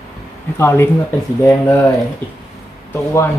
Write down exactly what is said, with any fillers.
แล้วก็ลิ้นก็เป็นสีแดงเลยอีกตัวอ้วน